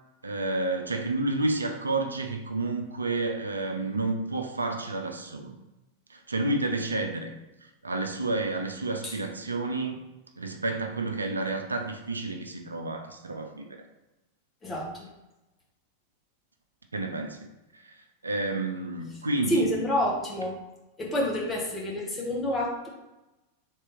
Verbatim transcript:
Ehm, cioè che lui lui si accorge che comunque, ehm, non può farcela da solo. Cioè lui deve cedere alle sue alle sue aspirazioni rispetto a quello che è la realtà difficile che si trova che si trova a vivere. Che ne pensi? Ehm, Sì, mi quindi sembra ottimo. E poi potrebbe essere che nel secondo atto